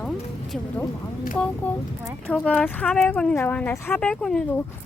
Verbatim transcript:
집으로 꼬고 저가 사백 원이 나왔는데 사백 원으로